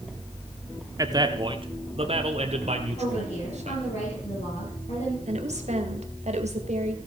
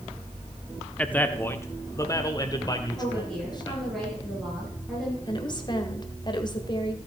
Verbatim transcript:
At that point, the battle ended by mutual consent. Over here, on the right in the log, and, then, and it was found that it was the fairy